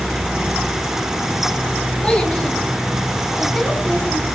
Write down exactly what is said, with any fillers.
Oye,